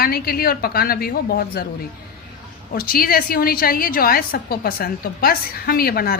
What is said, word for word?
खाने के लिए और पकाना भी हो बहुत ज़रूरी, और चीज़ ऐसी होनी चाहिए जो आए सबको पसंद। तो बस हम ये बना